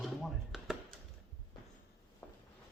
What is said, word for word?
I wanted.